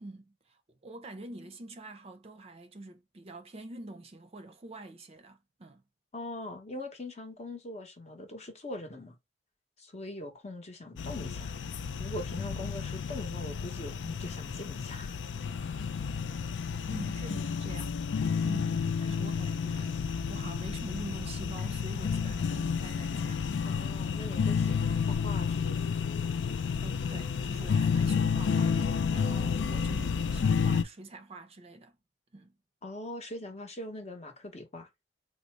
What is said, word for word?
嗯，我感觉你的兴趣爱好都还就是比较偏运动型或者户外一些的。嗯哦，因为平常工作什么的都是坐着的嘛，所以有空就想动一下。如果平常工作是动，那我估计有空就想静一下。嗯，确实是这样。感觉我很，我好像没什么运动细胞，所以我基本上都是待在家。哦，那你会喜欢画画之类的？嗯，对，就是我还蛮喜欢画画的，然后我就喜欢画水彩画之类的。嗯。哦，水彩画是用那个马克笔画。